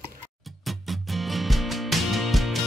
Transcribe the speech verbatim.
(no speech)